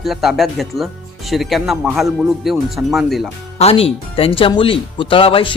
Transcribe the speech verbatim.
आपल्या ताब्यात घेतलं. शिर्क्यांना महाल मुलूक देऊन सन्मान दिला आणि त्यांच्या मुली पुतळाबाई